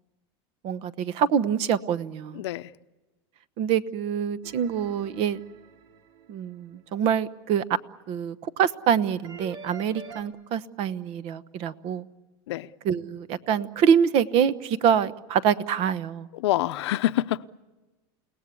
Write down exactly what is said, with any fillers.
뭔가 되게 사고 뭉치였거든요. 네. 근데 그 친구의 음 정말 그 아 그 코카 스파니엘인데 아메리칸 코카 스파니엘이라 이라고 네. 그 약간 크림색의 귀가 이렇게 바닥에 닿아요. 와.